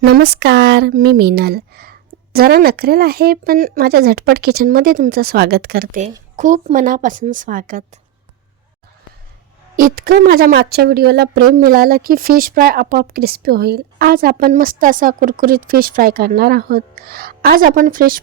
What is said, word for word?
नमस्कार, मी मीनल. जरा नखरेल आहे पण माझ्या झटपट किचनमध्ये तुमचं स्वागत करते. खूप मनापासून स्वागत. इतकं माझ्या मागच्या व्हिडिओला प्रेम मिळालं की फिश फ्राय आपोआप क्रिस्पी होईल. आज आपण मस्त असा कुरकुरीत फिश फ्राय करणार आहोत. आज आपण फिश